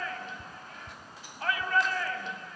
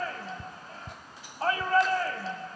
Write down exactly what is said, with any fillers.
Are you ready?